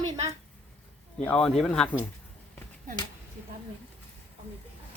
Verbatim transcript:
มีดมานี่เอาอันที่มันหักนี่นั่นแหละสิตามเลยเอามีด